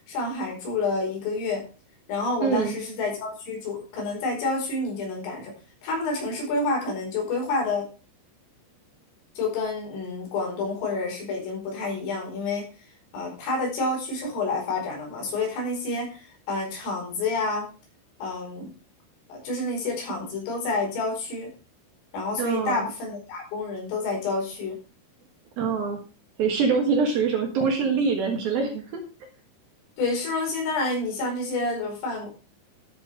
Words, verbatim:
上海住了一个月，然后我当时嗯是在郊区住，可能在郊区你就能感受他们的城市规划，可能就规划的就跟嗯广东或者是北京不太一样，因为呃它的郊区是后来发展的嘛，所以它那些呃厂子呀，嗯、呃就是那些厂子都在郊区，然后所以大部哦分的打工人都在郊区。哦，对，市中心都属于什么都市丽人之类的。对，市中心当然你像这些呃饭